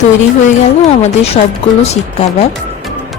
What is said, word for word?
তৈরি হয়ে গেল আমাদের সবগুলো শিক কাবাব।